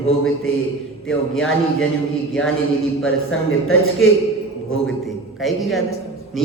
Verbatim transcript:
भोगते त्यो ज्ञानी जन भी ज्ञानी निधि पर संग तज के भोगते। काहे की याद